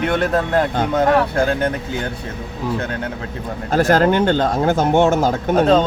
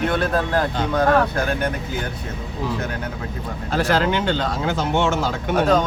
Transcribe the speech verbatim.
തന്നെ ശരണ്യനെ ക്ലിയർ ചെയ്തു. ശരണ്യനെ പറ്റി പറഞ്ഞു. അല്ല, ശരണ്യന്റെ അല്ല, അങ്ങനെ സംഭവം അവിടെ നടക്കുന്നുണ്ട്.